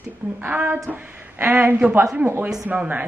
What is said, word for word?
sticking out, and your bathroom will always smell nice.